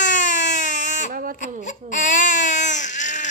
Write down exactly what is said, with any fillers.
বাবা থামো।